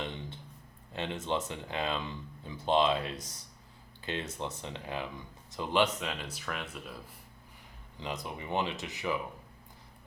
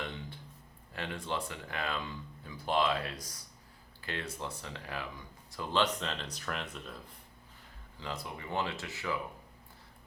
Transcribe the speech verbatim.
and n is less than m implies k is less than m. So less than is transitive, and that's what we wanted to show.